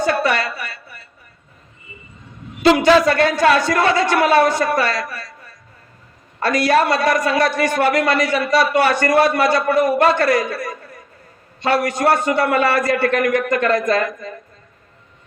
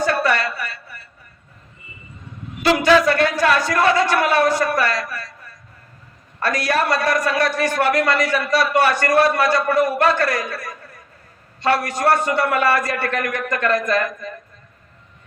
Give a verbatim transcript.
आवश्यकता आहे, तुमच्या सगळ्यांच्या आशीर्वादाची मला आवश्यकता आहे आणि या मतदारसंघातली स्वाभिमानी जनता तो आशीर्वाद माझ्या पुढे उभा करेल हा विश्वास सुद्धा मला आज या ठिकाणी व्यक्त करायचा आहे।